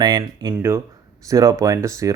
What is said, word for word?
nine into zero point zero